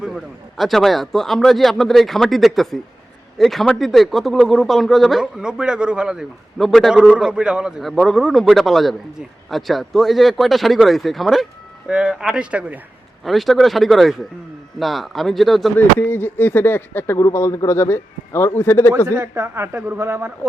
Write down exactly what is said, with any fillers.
আচ্ছা ভাইয়া, তো আমরা যে আপনাদের এই খামারটি দেখতেছি, এই খামারটিতে কতগুলো গরু পালন করা যাবে? নব্বইটা গরু পালা যাবে। নব্বইটা গরু নব্বইটা পালা যাবে, বড় গরু নব্বইটা পালা যাবে। জি। আচ্ছা, তো এই জায়গায় কয়টা শাড়ি করা হয়েছে খামারে? আঠাশটা করে। আঠাশটা করে শাড়ি করা হয়েছে। না, আমি যেটা জানতে চাইছি এই যে এই সাইডে একটা গরু পালন করা যাবে, আবার ওই সাইডে দেখতেছি একটা আটটা গরু পালা আমার